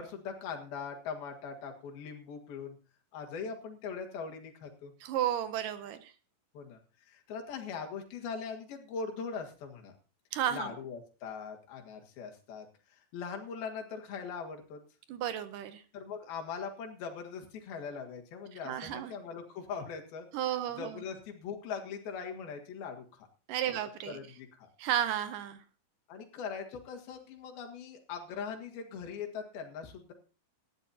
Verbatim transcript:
सुद्धा कांदा, टमाटा टाकून, लिंबू पिळून आजही आपण तेवढ्याच आवडीने खातो. हो, बरोबर. हो ना. तर आता ह्या गोष्टी झाल्या आणि जे गोडधोड असतं म्हणा. हां, हां. लाडू असतात, अनारसे असतात. लहान मुलांना तर खायला आवडतोच. बरोबर. तर मग आम्हाला पण जबरदस्ती खायला लागायचे. म्हणजे हां, असं नाही हां. की आम्हाला खूप आवडायचं. हो, हो, हो. जबरदस्ती भूक लागली तर आई म्हणायची, "लाडू खा अरे किंवा बापरे! करंजी खा." हां, हां, हां. आणि करायचो कसं, की मग आम्ही आग्रहाने जे घरी येतात त्यांना सुद्धा